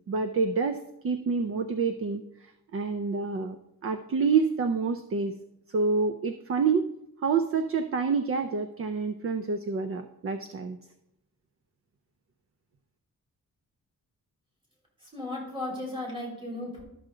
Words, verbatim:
but it does keep me motivating and uh, at least the most days. So it's funny how such a tiny gadget can influence your uh, lifestyles. Smartwatches are like, you know,